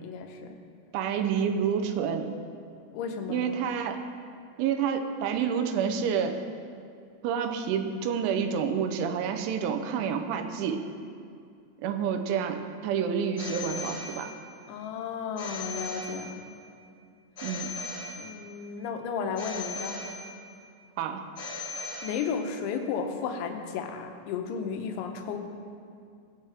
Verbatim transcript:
应该是白藜芦醇。为什么？因为它，因为它白藜芦醇是葡萄皮中的一种物质，好像是一种抗氧化剂，然后这样它有利于血管保护吧。哦，了解。嗯。嗯，那那我来问你一个。好。哪种水果富含钾，有助于预防抽？